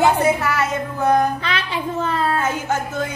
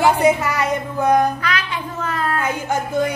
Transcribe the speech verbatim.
Say hi everyone. Hi everyone. How you are doing?